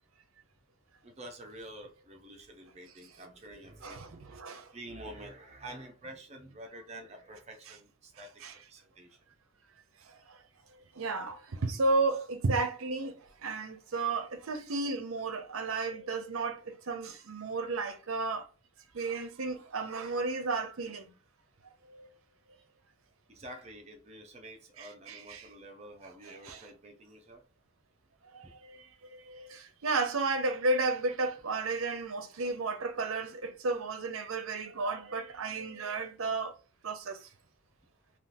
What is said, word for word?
It was a real revolution in painting, capturing a fleeting moment, an impression rather than a perfection static representation. Yeah, so exactly, and so it's a feel more alive. Does not it's a more like a experiencing a memories or feeling. Exactly, it resonates on an emotional level. Have you ever tried painting yourself? Yeah, so I developed a bit of college and mostly watercolors. It's a was never very good, but I enjoyed the process.